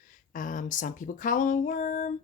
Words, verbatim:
Um, some people call him a worm.